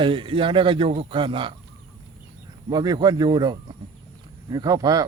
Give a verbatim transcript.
ยังได้ก็อยู่ขนาดว่ามีคนอยู่ดอกเขาพา